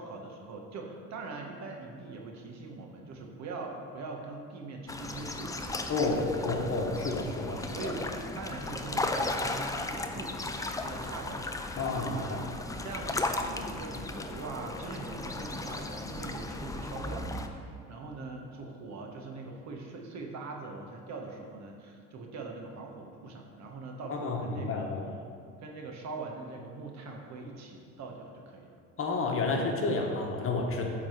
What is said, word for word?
考的时候，就当然一般营地也会提醒我们，就是不要不要跟地面直接接触。哦，是的。所以我们一般来说，啊，这样子的话，然后呢，就火就是那个会碎碎渣子往下掉的时候呢，就会掉到那个防火布上，然后呢，到时候跟这个跟这个烧完的这个木炭灰一起倒掉就可以了。哦，原来是这样啊，那我知道。